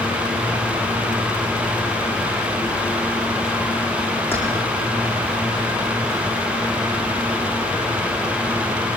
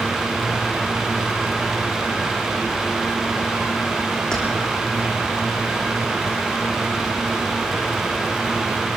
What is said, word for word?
(no speech)